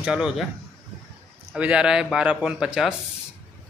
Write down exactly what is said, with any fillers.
चालू हो गया। अभी जा रहा है बारह पौन पचास